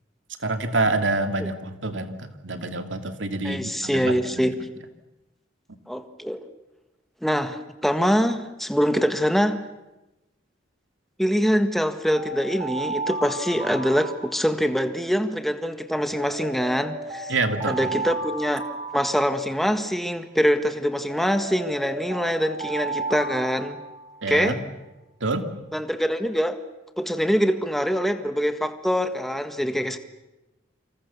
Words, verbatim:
Sekarang kita ada banyak waktu kan, ada banyak waktu free jadi I bisa see, bebas I dengan see. Indonesia. Oke. Nah, pertama sebelum kita ke sana, pilihan child free atau tidak ini itu pasti adalah keputusan pribadi yang tergantung kita masing-masing kan. Iya betul. Ada kita punya masalah masing-masing, prioritas hidup masing-masing, nilai-nilai dan keinginan kita kan. Oke? Okay? Ya, betul. Dan terkadang juga keputusan ini juga dipengaruhi oleh berbagai faktor kan, jadi kayak